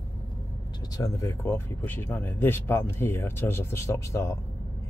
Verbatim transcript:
To turn the vehicle off, you push his manual. This button here turns off the stop start.